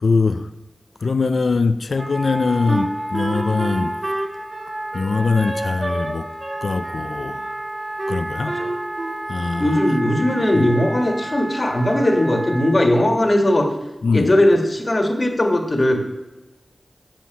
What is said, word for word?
그, 그러면은 최근에는 영화관, 영화관은 잘 못 가고 그런 거야? 맞아. 아, 요즘 요즘에는 영화관에 참 잘 안 가게 되는 것 같아. 뭔가 영화관에서 음, 예전에는 시간을 소비했던 것들을